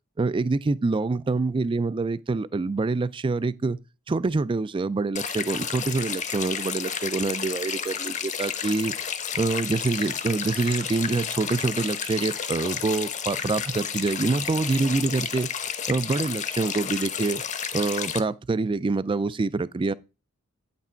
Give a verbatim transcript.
अ, एक देखिए long term के लिए मतलब एक तो ल बड़े लक्ष्य और एक छोटे-छोटे उस बड़े लक्ष्य को छोटे-छोटे लक्ष्यों में उस बड़े लक्ष्य को ना डिवाइड कर लीजिए ताकि अ, जैसे ज अ, जैसे-जैसे टीम जो है छोटे-छोटे लक्ष्य के अ, को प प्राप्त करती जाएगी ना तो वो धीरे-धीरे करके अ, बड़े लक्ष्यों को भी देखिए अ, प्राप्त कर ही लेगी मतलब उसी प्रक्रिया